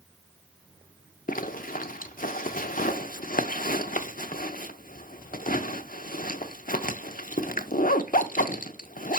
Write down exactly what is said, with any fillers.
(no speech)